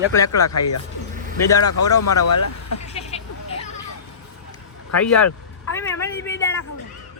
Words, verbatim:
એકલા એકલા ખાઈ જા બે દાડા ખવડાવ મારા વાલા ખાઈ જા હવે મેં અમારી બે દાડા ખવડાવ